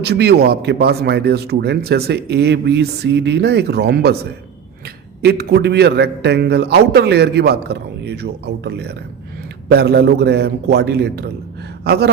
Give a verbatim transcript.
कुछ भी हो आपके पास माय डियर स्टूडेंट्स, जैसे ए बी सी डी ना एक रोम्बस है, it could be a rectangle, outer layer की बात कर रहा हूँ, ये जो आउटर लेयर है, पैरेललोग्राम, क्वाड्रिलेटरल, अगर